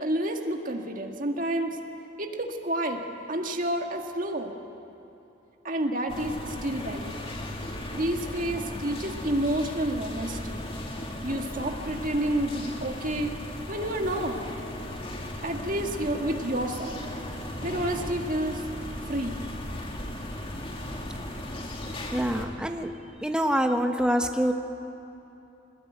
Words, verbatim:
always look confident. Sometimes it looks quiet, unsure, and slow. And that is still right. This phase teaches emotional honesty. You stop pretending to be okay when you are not. At least you're with yourself. That honesty feels free. Yeah, and you know, I want to ask you